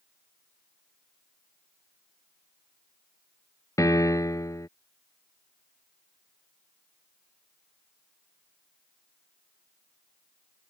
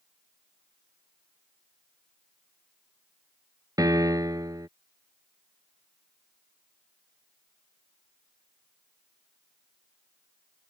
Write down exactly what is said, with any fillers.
(no speech)